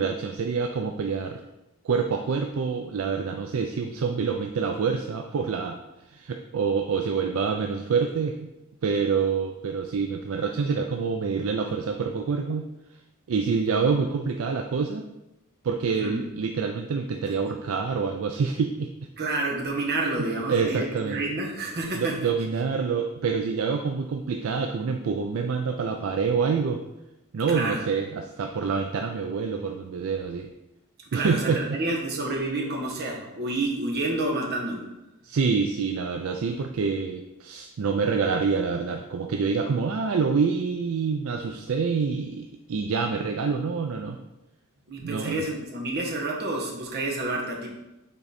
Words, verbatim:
La acción sería como pelear cuerpo a cuerpo. La verdad no sé si un zombie le aumente la fuerza o, la, o, o se vuelva menos fuerte, pero, pero sí, mi primera reacción sería como medirle la fuerza cuerpo a cuerpo. Y si ya veo muy complicada la cosa, porque literalmente lo intentaría ahorcar o algo así. Claro, dominarlo, digamos, que, que Exactamente. rinda. Do- dominarlo, pero si ya veo como muy complicada, que un empujón me manda para la pared o algo, no, no Claro, sé, hasta por la ventana me vuelo, por donde sea, claro, o sea, así. tratarías de sobrevivir como sea, huyi- huyendo o matando. Sí, sí, la verdad sí, porque no me regalaría, la verdad. Como que yo diga como, ah, lo vi, me asusté y, y ya me regalo. No, no, no. ¿Y pensarías No. en tu familia ese rato o buscarías salvarte a ti?